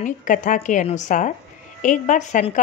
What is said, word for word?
कथा के अनुसार एक बार सनका